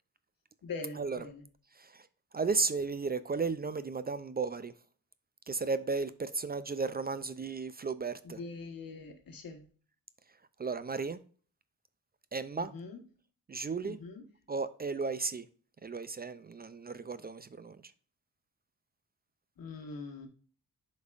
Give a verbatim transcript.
Bene, Allora, bene. adesso mi devi dire qual è il nome di Madame Bovary, che sarebbe il personaggio del romanzo di Flaubert. Di... eh, sì. Allora, Marie, Emma, Mhm, Julie mhm. o Eloise? Eloise, non, non ricordo come si pronuncia. Mm.